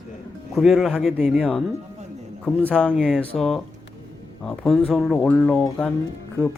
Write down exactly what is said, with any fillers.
구별을 하게 되면 금상에서 본선으로 올라간 그